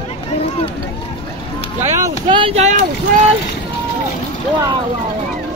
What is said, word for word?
Jaya usul, Jaya usul. Wow, wow, wow.